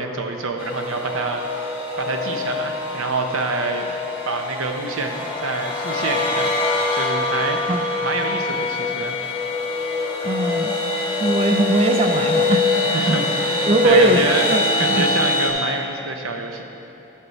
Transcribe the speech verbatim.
走一走，然后你要把它把它记下来，然后再把那个路线再复现一下，就是还蛮有意思的其实。嗯，我也我也想玩了。如果有感觉感觉像一个蛮有意思的小游戏。